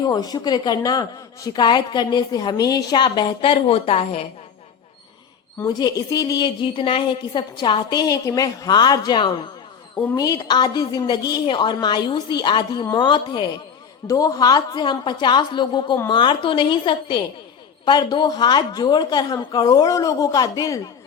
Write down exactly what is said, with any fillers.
हो, शुक्र करना शिकायत करने से हमेशा बेहतर होता है। मुझे इसीलिए जीतना है कि सब चाहते हैं कि मैं हार जाऊं। उम्मीद आधी जिंदगी है और मायूसी आधी मौत है। दो हाथ से हम पचास लोगों को मार तो नहीं सकते, पर दो हाथ जोड़कर हम करोड़ों लोगों का दिल